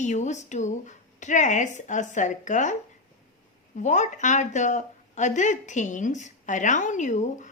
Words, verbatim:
used to trace a circle. What are the other things around you